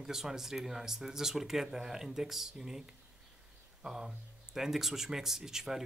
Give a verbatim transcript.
This one is really nice. This will create the index unique, uh, the index which makes each value